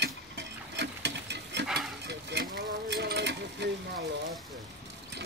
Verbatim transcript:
Teď to malo vydělat, že si má lásek.